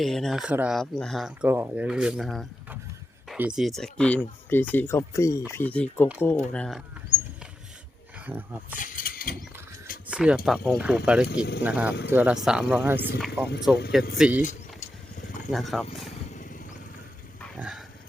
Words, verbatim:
เอนะครับนะฮะก็อย่าลืมนะฮะ พี ซี จะกิน พี ซี Coffee พี ซี Coco นะฮะนะครับเสื้อปักองค์ปู่ภารกิจนะครับตัวละสามร้อยห้าสิบพร้อมส่งเจ็ดสีนะครับ